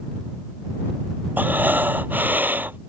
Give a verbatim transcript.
(no speech)